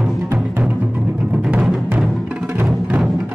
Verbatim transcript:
(no speech)